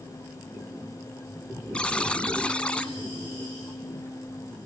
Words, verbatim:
(no speech)